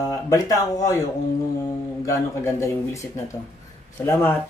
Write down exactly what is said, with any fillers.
Uh, balitaan ko kayo kung gaano kaganda yung wheelset na to. Salamat!